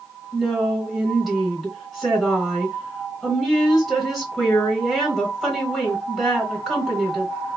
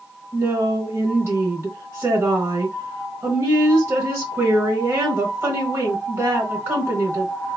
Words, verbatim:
"No, indeed," said I, amused at his query and the funny wink that accompanied it.